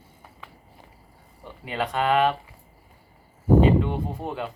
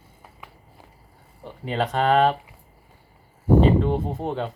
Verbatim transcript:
นี่แหละครับกินดูฟูๆกับ